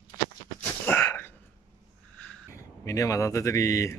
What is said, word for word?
明天晚上在这里